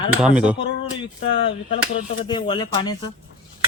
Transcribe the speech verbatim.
आणि असं करोडो विकता विकायला परवडतं का ते ओल्या पाण्याचं?